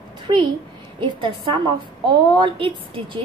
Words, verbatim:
three if the sum of all its digits